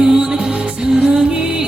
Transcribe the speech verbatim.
사랑이